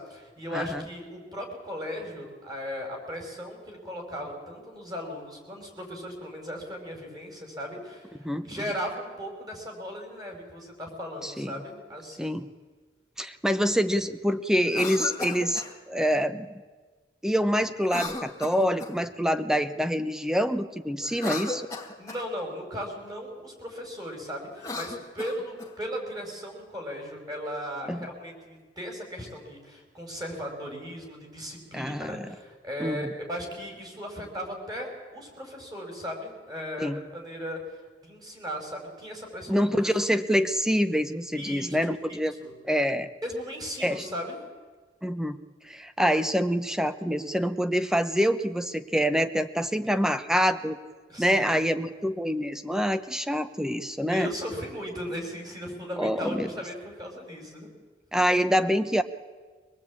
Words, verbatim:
E eu uhum. acho que o próprio colégio, a, a pressão que ele colocava, tanto nos alunos quanto nos professores, pelo menos essa foi a minha vivência, sabe? Uhum. Gerava um pouco dessa bola de neve que você está falando, Sim. sabe? Assim. Sim. Mas você diz porque eles, eles é, iam mais para o lado católico, mais para o lado da, da religião do que do ensino, é isso? Não, não. No caso, não os professores, sabe? Mas pelo, pela direção do colégio, ela realmente tem essa questão de conservadorismo, de disciplina. Ah, é, hum. Eu acho que isso afetava até os professores, sabe? É, de maneira de ensinar, sabe? Tinha essa pressão. Não podiam ser flexíveis, você isso, diz, né? Não podia. É, mesmo no ensino, é, sabe? Uhum. Ah, isso é muito chato mesmo. Você não poder fazer o que você quer, né? Tá sempre amarrado, né? Aí é muito ruim mesmo. Ah, que chato isso, né? Eu sofri muito nesse ensino fundamental, oh, justamente por causa disso. Ah, ainda bem que